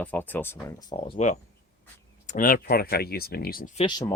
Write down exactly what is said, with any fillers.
I'll tell someone in the fall as well. Another product I use, I've been using Fishamol.